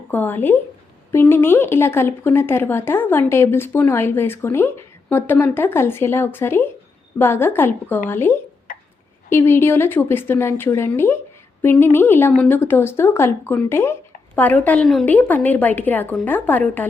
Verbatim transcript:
కలుపుకోవాలి. పిండిని ఇలా కలుపుకున్న తర్వాత వన్ టేబుల్ స్పూన్ ఆయిల్ వేసుకొని మొత్తం అంతా కలిసేలా ఒకసారి బాగా కలుపుకోవాలి. ఈ వీడియోలో చూపిస్తున్నాను చూడండి. పిండిని ఇలా ముందుకు తోస్తూ కలుపుకుంటే పరోటాల నుండి పన్నీర్ బయటికి రాకుండా పరోటాలు